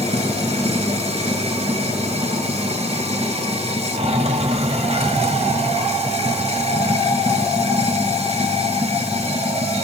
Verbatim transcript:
(no speech)